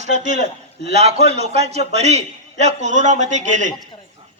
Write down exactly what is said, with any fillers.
महाराष्ट्रातील लाखो लोकांचे बळी या कोरोनामध्ये गेले।